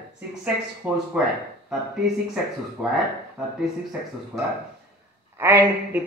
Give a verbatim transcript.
six x whole square, thirty-six x square, thirty-six x square, and the